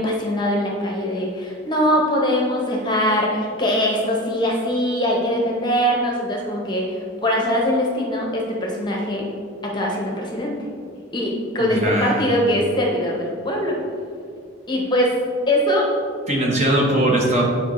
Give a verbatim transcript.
haciendo en la calle de no podemos dejar que esto siga así, hay que defendernos. Entonces como que por azares del destino este personaje acaba siendo presidente y con este partido que es servidor del pueblo. Y pues eso financiado por esta